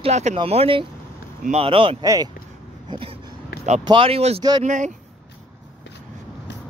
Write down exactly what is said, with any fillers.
o'clock in the morning? Maron, hey. The party was good, man.